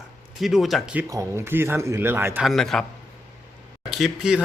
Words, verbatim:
ที่ดูจากคลิปของพี่ท่านอื่นหลายๆท่านนะครับคลิปพี่